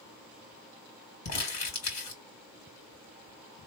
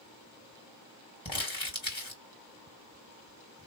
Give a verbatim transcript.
(no speech)